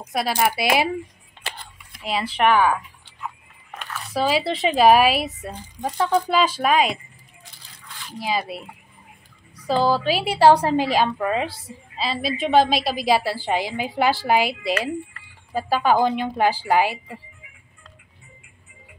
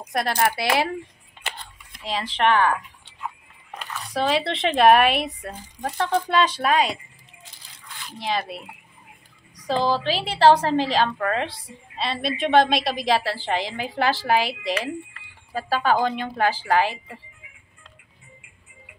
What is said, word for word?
Buksan na natin. Ayan siya. So, ito siya guys. Ba't naka-flashlight? Nangyari. So, twenty thousand milliamperes. And medyo may kabigatan siya. Yan, may flashlight din. Ba't naka-on yung flashlight?